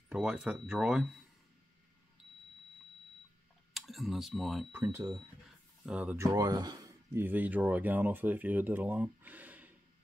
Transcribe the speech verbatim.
to wait for it to dry. And there's my printer, uh, the dryer, U V dryer going off there if you heard that alarm.